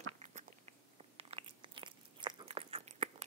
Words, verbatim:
(no speech)